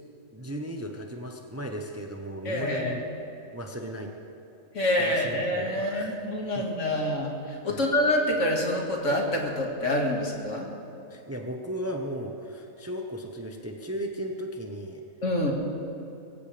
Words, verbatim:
じゅうねん以上経ちます前ですけれども、未だにえ忘れないへですね。え、そうなんだ。大人にはい。なってからそのことあったことってあるんですか？いや、僕はもう、小学校卒業して中いちの時に、うん。